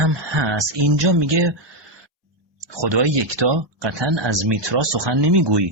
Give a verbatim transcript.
هم هست. اینجا میگه خدای یکتا قطعا از میترا سخن نمیگویی.